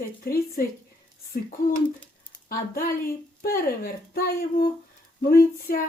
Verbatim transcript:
тридцять секунд, а далі перевертаємо млинця